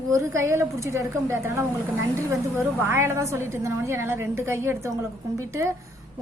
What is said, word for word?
ஒரு கையில பிடிச்சிட்டு எடுக்க முடியாதனால உங்களுக்கு நன்றி வந்து வெறும் வாயில தான் சொல்லிட்டு இருந்தேன். என்னால ரெண்டு கையை எடுத்து உங்களுக்கு கும்பிட்டு